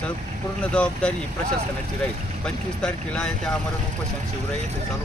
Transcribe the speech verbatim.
तर पूर्ण जबाबदारी प्रशासनाची राहील. पंचवीस तारखेला त्या आमरण उपोषण शिवराय येथे चालू